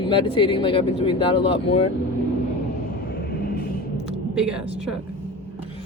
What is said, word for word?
meditating, like I've been doing that a lot more. Big ass truck.